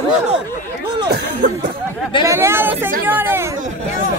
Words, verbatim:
Pelea de señores.